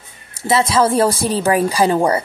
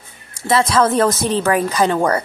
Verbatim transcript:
That's how the O C D brain kind of works.